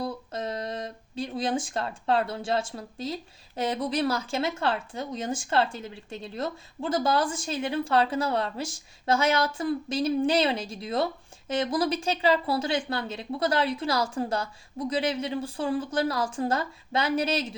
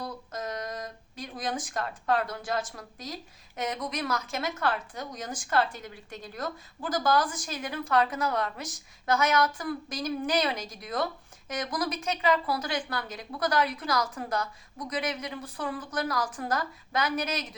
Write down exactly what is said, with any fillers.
Bu e, bir uyanış kartı, pardon judgment değil. E, bu bir mahkeme kartı, uyanış kartı ile birlikte geliyor. Burada bazı şeylerin farkına varmış ve hayatım benim ne yöne gidiyor? E, bunu bir tekrar kontrol etmem gerek. Bu kadar yükün altında, bu görevlerin, bu sorumlulukların altında ben nereye gidiyorum?